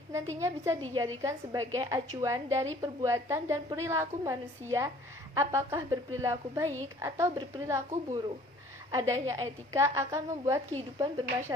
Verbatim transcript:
nantinya bisa dijadikan sebagai acuan dari perbuatan dan perilaku manusia, apakah berperilaku baik atau berperilaku buruk. Adanya etika akan membuat kehidupan bermasyarakat